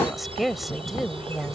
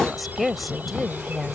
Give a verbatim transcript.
"Scarcely do," he answered.